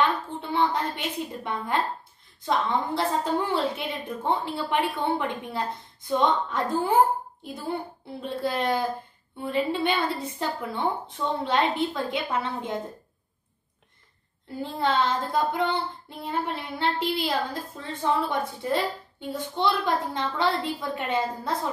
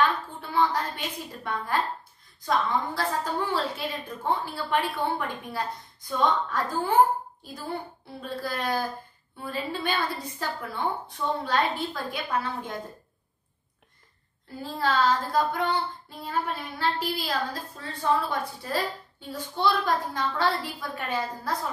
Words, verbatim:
கூட்டமா உட்காந்து பேசிட்டு இருப்பாங்க. ஸோ அவங்க சத்தமும் உங்களுக்கு கேட்டுட்டு இருக்கோம், நீங்க படிக்கவும் படிப்பீங்க. ஸோ அதுவும் இதுவும் உங்களுக்கு ரெண்டுமே வந்து டிஸ்டர்ப் பண்ணும். ஸோ உங்களால டீப் ஒர்க்கே பண்ண முடியாது. நீங்க அதுக்கப்புறம் நீங்க என்ன பண்ணுவீங்கன்னா டிவியை வந்து ஃபுல் சவுண்டு குறைச்சிட்டு நீங்க ஸ்கோர் பார்த்தீங்கன்னா கூட அது டீப் ஒர்க் கிடையாதுன்னு தான் சொல்றேன்.